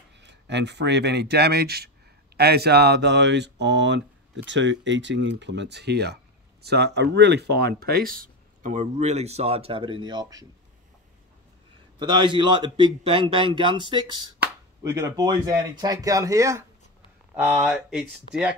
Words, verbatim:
and free of any damage, as are those on the two eating implements here. So a really fine piece, and we're really excited to have it in the auction. For those of you who like the big bang bang gun sticks, we've got a boys anti-tank gun here. Uh, it's deactivated.